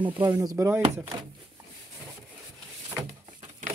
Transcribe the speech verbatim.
Воно правильно збирається.